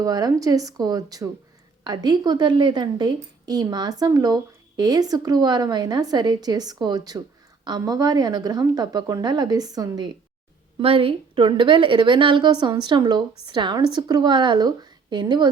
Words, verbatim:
శుక్రవారం చేసుకోవచ్చు. అది కుదరలేదంటే ఈ మాసంలో ఏ శుక్రవారం అయినా సరే చేసుకోవచ్చు. అమ్మవారి అనుగ్రహం తప్పకుండా లభిస్తుంది. మరి రెండు వేల ఇరవై నాలుగో సంవత్సరంలో శ్రావణ శుక్రవారాలు ఎన్ని